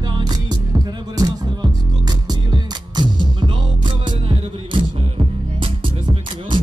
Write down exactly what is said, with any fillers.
které bude následovat v tuto chvíli. Mnou provedené. Dobrý večer. Respektive